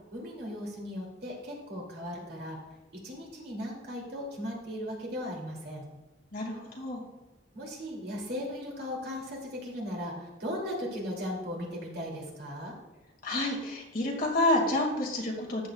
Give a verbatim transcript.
海の様子によって結構変わるから、いちにちに何回と決まっているわけではありません。なるほど。もし野生のイルカを観察できるなら、どんな時のジャンプを見てみたいですか？はい。イルカがジャンプすること